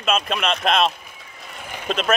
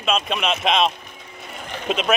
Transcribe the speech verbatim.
Bump coming up, pal. Put the brake.